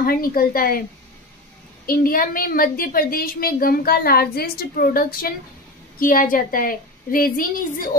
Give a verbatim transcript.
बाहर निकलता है। इंडिया में मध्य प्रदेश में गम का लार्जेस्ट प्रोडक्शन किया जाता है। Resin is